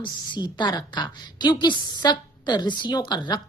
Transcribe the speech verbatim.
सीता रखा, क्योंकि सख्त ऋषियों का रक्त